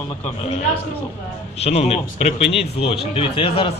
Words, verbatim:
На камеру. Шановний, припиніть злочин. Дивіться, я зараз